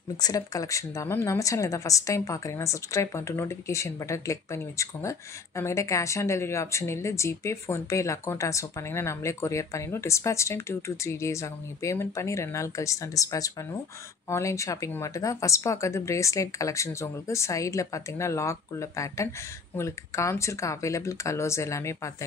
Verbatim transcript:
Mixed அப் collection தான் ma'am. நம்ம channel தான் ஃபஸ்ட் டைம் பார்க்குறீங்கன்னா சப்ஸ்கிரைப் பண்ணிட்டு நோட்டிஃபிகேஷன் பட்டன் கிளிக் பண்ணி வச்சுக்கோங்க. நம்மகிட்ட கேஷ் ஆன் டெலிவரி ஆப்ஷன் இல்லை. ஜிபே, ஃபோன்பே இல்லை அக்கௌண்ட் ட்ரான்ஸ்ஃபர் பண்ணிங்கன்னா நம்மளே கொரியர் பண்ணிவிடும். Dispatch time two to three days ஆகும். நீங்கள் பேமெண்ட் பண்ணி ரெண்டு நாள் கழிச்சு தான் டிஸ்பேச் பண்ணுவோம். ஆன்லைன் ஷாப்பிங் மட்டும் தான். ஃபஸ்ட் பார்க்கறது பிரேஸ்லெட் கலெக்ஷன்ஸ். உங்களுக்கு சைடில் பார்த்தீங்கன்னா லாக் உள்ள பேட்டர்ன் உங்களுக்கு காமிச்சிருக்க அவைலபிள் கலர்ஸ் எல்லாமே பார்த்தீங்கன்னா